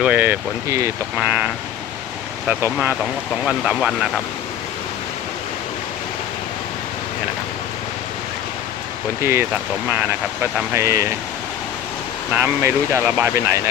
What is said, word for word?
ด้วยฝนที่ตกมาสะสมมาสองสองวันสามวันนะครับนี่นะครับฝนที่สะสมมานะครับก็ทำให้น้ำไม่รู้จะระบายไปไหนนะ